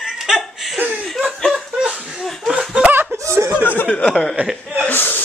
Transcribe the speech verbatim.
Alright.